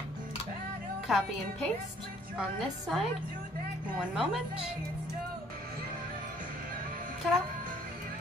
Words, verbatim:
Copy and paste on this side. One moment. Ta-da!